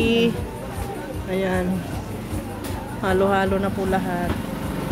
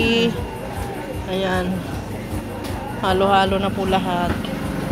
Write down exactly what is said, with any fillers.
Ayan. Halo-halo na po lahat.